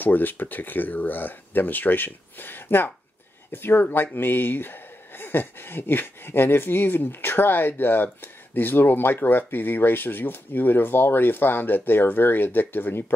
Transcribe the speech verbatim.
for this particular uh, demonstration. Now, if you're like me, you, and if you even tried uh, these little micro F P V racers, you you would have already found that they are very addictive, and you